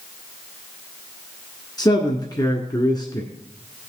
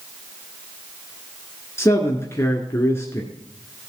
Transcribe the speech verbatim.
Seventh characteristic,